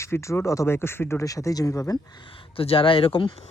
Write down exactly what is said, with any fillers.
Fit road অথবা একুশ fit রোডের সাথেই জমি পাবেন। তো যারা এরকম